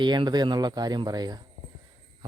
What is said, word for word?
ചെയ്യേണ്ടത് എന്നുള്ള കാര്യം പറയുക.